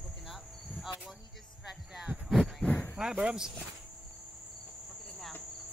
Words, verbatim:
Looking up. Oh, well, he just stretched out. Oh, my God. Hi, Burbs.